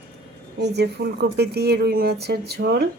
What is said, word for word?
এই যে ফুলকপি দিয়ে রুই মাছের ঝোল।